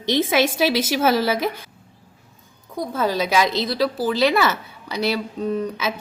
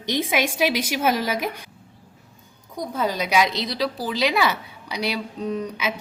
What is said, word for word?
এই সাইজটাই বেশি ভালো লাগে, খুব ভালো লাগে। আর এই দুটো পরলে না মানে এত